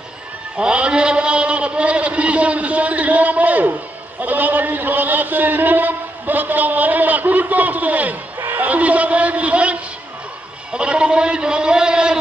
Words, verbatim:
Aangeven aan de tweede vierentwintig Rombo. En dan nog iets van F C Willem. Dat kan alleen maar goed kosten zijn. En die staat even rechts. En dan komt er eentje van de